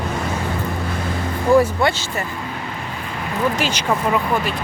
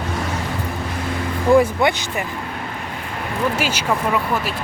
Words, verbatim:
Ось, бачите, водичка проходить